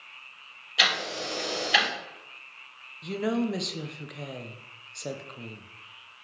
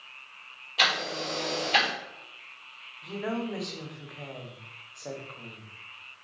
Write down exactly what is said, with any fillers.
"You know, Monsieur Fouquet," said the queen.